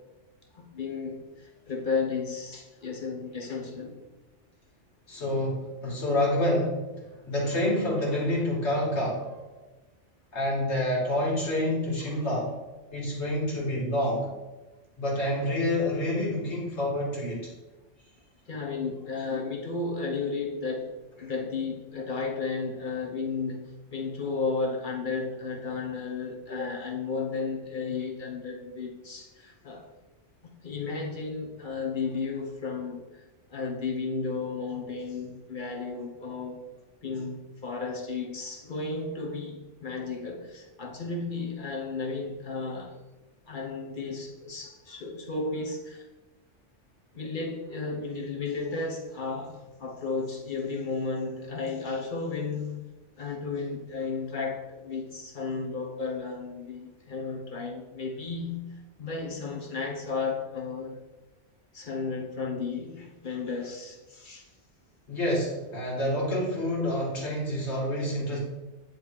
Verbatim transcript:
Being prepared is essen- essential. So, so Raghavan, the train from the Delhi to Kalka and the toy train to Shimla, it's going to be long, but I'm rea- really looking forward to it. Yeah, I mean, uh, me too. And you read that that the uh, toy train uh, wind went through over hundred uh, tunnel uh, and more than uh, eight hundred bits. Uh, Imagine uh, the view from uh, the window, mountain, valley, uh, pin forest. It's going to be magical, absolutely. And I mean, uh, and this s- s- showpiece will let uh, will, will let us uh, approach every moment. I also went uh, to in, uh, interact with some local on the uh, train, maybe buy some snacks or uh, sunlight from the vendors. Yes, and the local food on trains is always interesting.